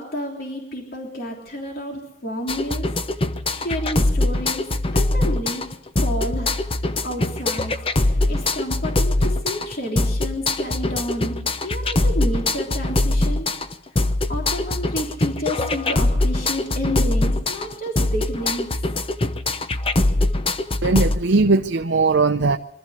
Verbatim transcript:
the way people gather around warm meals, sharing stories, and the leaves fall outside. It's comforting to see traditions carried on even the nature transition. Autumn treat teachers to appreciate endings, not just beginnings. Couldn't agree with you more on that.